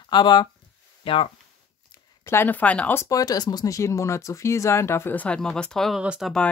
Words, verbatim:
Aber ja, kleine, feine Ausbeute. Es muss nicht jeden Monat so viel sein. Dafür ist halt mal was Teureres dabei.